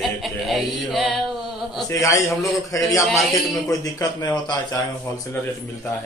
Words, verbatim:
Guys हम लोग को खगड़िया मार्केट में कोई दिक्कत नहीं होता है, चाहे होलसेलर रेट मिलता है।